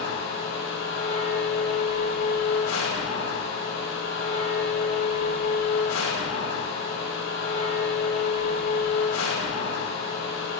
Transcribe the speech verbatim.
(no speech)